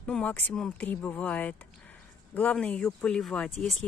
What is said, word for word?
ну максимум три бывает. Главное ее поливать. Если